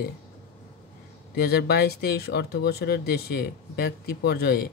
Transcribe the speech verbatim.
দুই হাজার বাইশ তেইশ অর্থবছরের দেশে ব্যক্তি পর্যায়ে